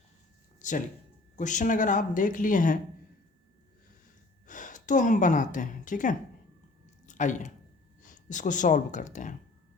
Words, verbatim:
चलिए क्वेश्चन अगर आप देख लिए हैं तो हम बनाते हैं, ठीक है। आइए इसको सॉल्व करते हैं।